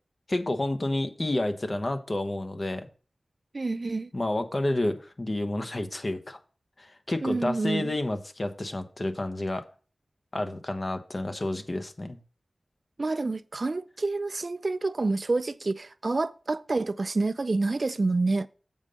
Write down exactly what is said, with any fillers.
結構本当にいい相手だなとは思うので、うんまあ別れる理由もないというか、結う構惰性ん。で今付き合ってしまってる感じがあるかなっていうのが正直ですね。まあでも関係の進展とかも正直あわ、あったりとかしない限りないですもんね。